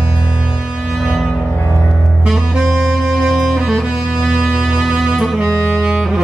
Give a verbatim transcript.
(no speech)